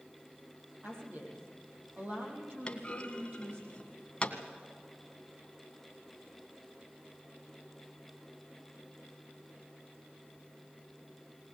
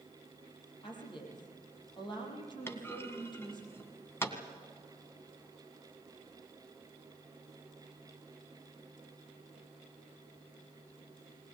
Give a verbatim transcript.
As it is, allow me to refer you to his camp.